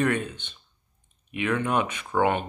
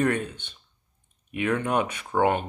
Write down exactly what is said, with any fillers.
is, you're not strong.